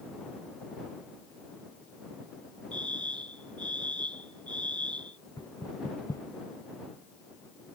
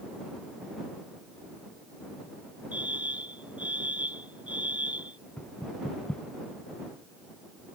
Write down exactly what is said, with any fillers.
(no speech)